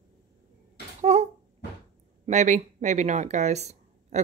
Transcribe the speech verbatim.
Oh, maybe, maybe not, guys.